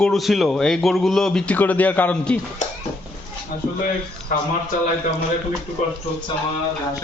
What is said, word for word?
গরু ছিল, এই গরুগুলো বিক্রি করে দেওয়ার কারণ কি? আসলে খামার চালাইতে আমার এখন একটু কষ্ট হচ্ছে। আমার